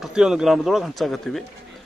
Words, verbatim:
ಪ್ರತಿಯೊಂದು ಗ್ರಾಮದೊಳಗೆ ಹಂಚಾಕತ್ತೀವಿ.